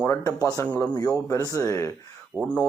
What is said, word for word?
முரட்டு பசங்களும் யோ பெருசு உன்னோட